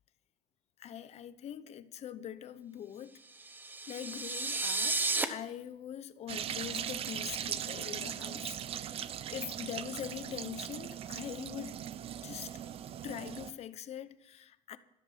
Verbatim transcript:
I, I think it's a bit of both. Like growing up, I was always the peacekeeper in the house. If there was any tension, I would just try to fix it.